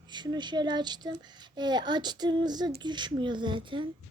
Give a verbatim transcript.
Şunu şöyle açtım. E, açtığımızda düşmüyor zaten.